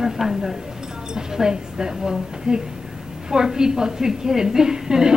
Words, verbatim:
Or find a, a place that will take four people, two kids.